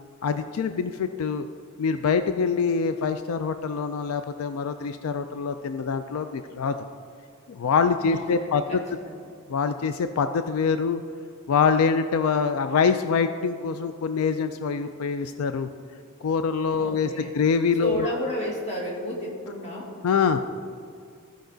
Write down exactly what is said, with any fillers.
అది ఇచ్చిన బెనిఫిట్ మీరు బయటికి వెళ్ళి ఫైవ్ స్టార్ హోటల్లోనో లేకపోతే మరో త్రీ స్టార్ హోటల్లో తిన్న దాంట్లో మీకు రాదు. వాళ్ళు చేసే పద్ధతి వాళ్ళు చేసే పద్ధతి వేరు. వాళ్ళు ఏంటంటే రైస్ వైట్నింగ్ కోసం కొన్ని ఏజెంట్స్ ఉపయోగిస్తారు. కూరల్లో వేసే గ్రేవీలో